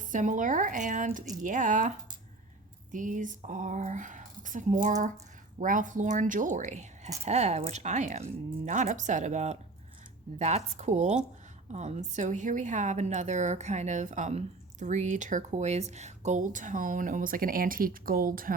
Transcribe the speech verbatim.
similar, and yeah, these are, looks like more Ralph Lauren jewelry, which I am not upset about. That's cool. Um, so here we have another kind of um, three turquoise gold tone, almost like an antique gold tone.